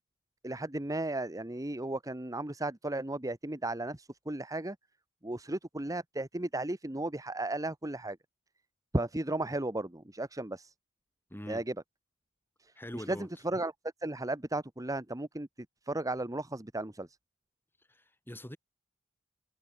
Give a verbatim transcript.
الى حد ما يعني ايه، هو كان عمرو سعد طالع ان هو بيعتمد على نفسه في كل حاجه، واسرته كلها بتعتمد عليه في ان هو بيحقق لها كل حاجه. ففي دراما حلوه برضه، مش اكشن بس، امم يعجبك. حلو مش لازم دوت. تتفرج على المسلسل الحلقات بتاعته كلها، انت ممكن تتفرج على الملخص بتاع المسلسل. يا صديقي